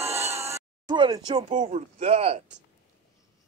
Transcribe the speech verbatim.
Try to jump over that.